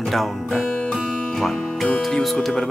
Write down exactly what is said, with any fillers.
Down back, one two three use করতে পারবে।